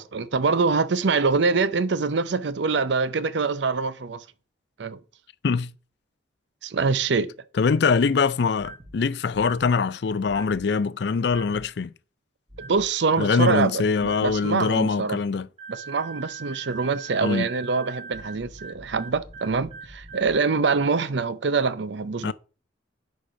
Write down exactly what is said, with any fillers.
انت برضو هتسمع الاغنيه ديت، انت ذات نفسك هتقول لا ده كده كده اسرع رابر في مصر. فاهم؟ اسمها الشيء. طب انت ليك بقى في م... ليك في حوار تامر عاشور بقى، عمرو دياب والكلام ده، ولا مالكش فيه؟ بص انا الاغاني بتفرج على الرومانسيه ب- بقى بسمعهم والدراما والكلام بصراحه. ده. بسمعهم بس مش الرومانسي قوي، امم. يعني اللي هو بحب الحزين س- حبه تمام. آه، لا اما بقى المحنة او كده لا ما بحبوش.